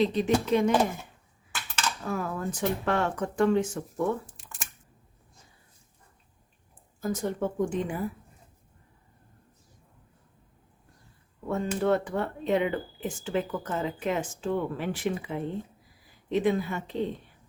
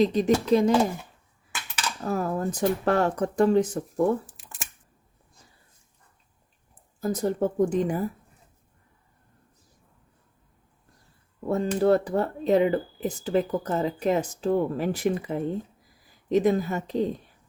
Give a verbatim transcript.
ಈಗ ಇದಕ್ಕೇನೆ ಒಂದು ಸ್ವಲ್ಪ ಕೊತ್ತಂಬರಿ ಸೊಪ್ಪು, ಒಂದು ಸ್ವಲ್ಪ ಪುದೀನ, ಒಂದು ಅಥವಾ ಎರಡು ಎಷ್ಟು ಬೇಕೋ ಖಾರಕ್ಕೆ ಅಷ್ಟು ಮೆಣಸಿನ್ಕಾಯಿ ಇದನ್ನು ಹಾಕಿ